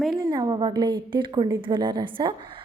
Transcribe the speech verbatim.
ಆಮೇಲೆ ನಾವು ಆವಾಗಲೇ ಎತ್ತಿಟ್ಕೊಂಡಿದ್ವಲ್ಲ ರಸ